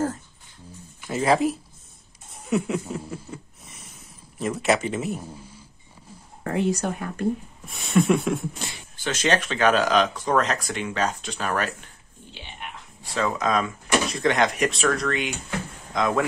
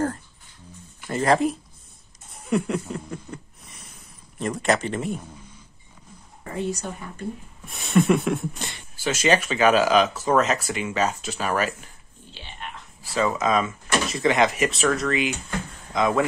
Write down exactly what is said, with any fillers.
Are you happy? You look happy to me. Are you so happy? So she actually got a, a chlorhexidine bath just now, right? Yeah. So um, she's going to have hip surgery uh, when